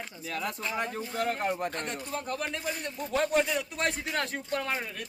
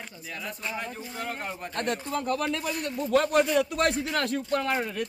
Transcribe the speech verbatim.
નેરા છોકરા જેવું કરો કાળુબા. આ દત્તુભાઈ ખબર નહીં પડતી, હું ભોય પડતી દત્તુભાઈ સીધી નાસી ઉપર મારે રેત